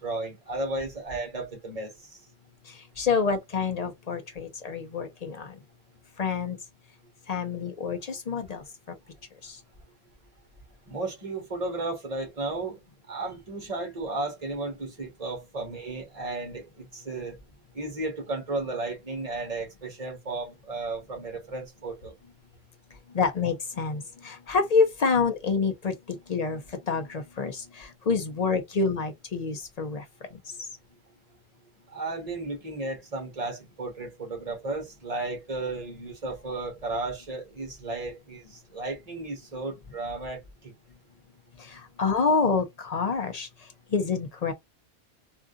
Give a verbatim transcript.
drawing. Otherwise, I end up with a mess. So, what kind of portraits are you working on? Friends, family, or just models from pictures? Mostly photographs right now. I'm too shy to ask anyone to sit for, for me, and it's uh, easier to control the lighting and expression from uh, from a reference photo. That makes sense. Have you found any particular photographers whose work you like to use for reference? I've been looking at some classic portrait photographers like uh, Yusuf uh, Karash. His light, his lightning is so dramatic. Oh gosh, he's incredible.